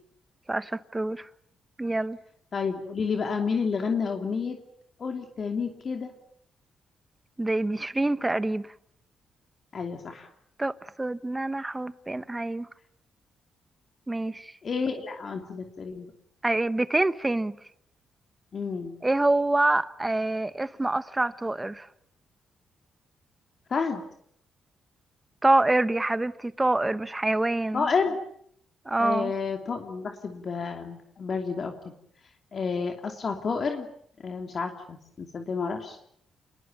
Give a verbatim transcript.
لا شطور. يلا. طيب قولي لي بقى مين اللي غنى اغنية قول تاني كده؟ دي دي شيرين تقريبا. ايوه صح. تقصد ان انا حبين؟ ايوه ماشي. ايه لا انت ده تقريبا. أي بتنسي انت. امم ايه هو آه اسم اسرع طائر؟ فهد. طائر يا حبيبتي، طائر مش حيوان. طائر. اه آه طائر بحسب آه، بري بقى وكده. آه اسرع طائر. آه مش عارفة بس مصدقة معرفش.